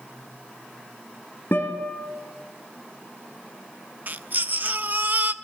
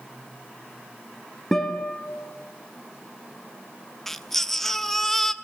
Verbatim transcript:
(no speech)